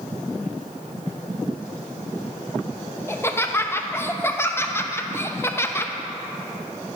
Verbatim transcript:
(no speech)